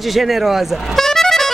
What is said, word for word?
Generosa.